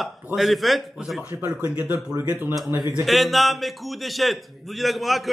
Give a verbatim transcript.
Elle est faite. Pourquoi ça marchait pas le Kohen Gadol pour le guet? On a, on avait exactement. Ena mekou déchet. Nous dit la Gemara que